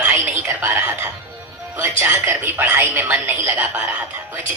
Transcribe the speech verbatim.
पढ़ाई नहीं कर पा रहा था। वह चाहकर भी पढ़ाई में मन नहीं लगा पा रहा था। वह